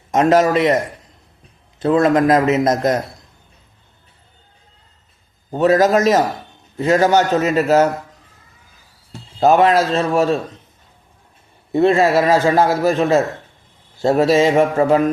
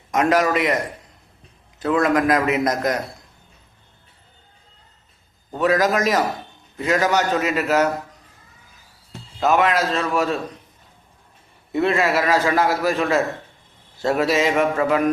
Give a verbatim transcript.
ஆண்டாளுடைய திருவிழம் என்ன அப்படின்னாக்க ஒவ்வொரு இடங்கள்லையும் விசேஷமாக சொல்லிகிட்டு இருக்க. ராமாயணத்தை சொல்லும்போது விபீஷண கருணா சொன்னாங்க போய் சொல்கிறார், சகதேவ பிரபன்